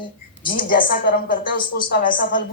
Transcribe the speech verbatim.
जीव जैसा कर्म करता है उसको उसका वैसा फल